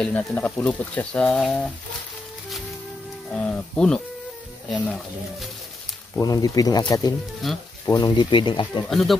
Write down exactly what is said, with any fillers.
Dali natin, nakapulupot siya sa uh, puno. Ayan mga kalinga. Punong di pwedeng akatin? Hmm? Punong di pwedeng akatin. Ano daw